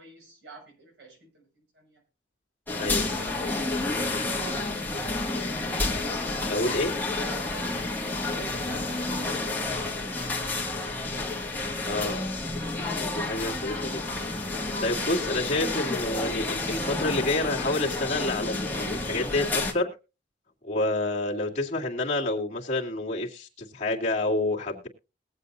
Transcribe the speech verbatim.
كويس يعرف يتقبل في عشرين تلاتين ثانيه. اقول ايه؟ طيب بص، انا شايف ان يعني الفتره اللي جايه انا هحاول اشتغل على الحاجات ديت اكتر، ولو تسمح ان انا لو مثلا وقفت في حاجه او حبيت